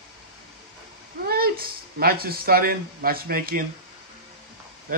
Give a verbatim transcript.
Alright, match is starting, matchmaking.